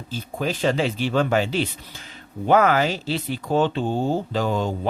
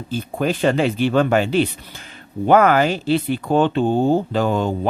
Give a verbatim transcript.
equation that is given by this. Y is equal to the